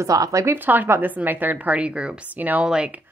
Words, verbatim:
off. Like we've talked about this in my third party groups, you know, like